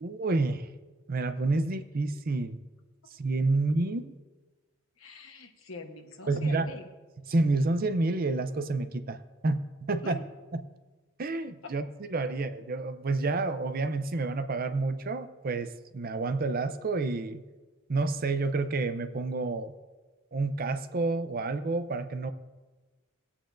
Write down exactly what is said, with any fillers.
Uy, me la pones difícil. Cien mil. Cien mil son Pues cien mira, mil. cien mil son cien mil y el asco se me quita. Yo sí lo haría. Yo, pues ya, obviamente, si me van a pagar mucho, pues me aguanto el asco y no sé, yo creo que me pongo un casco o algo para que no